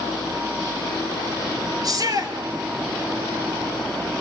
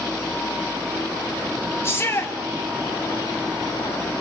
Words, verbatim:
Sit down.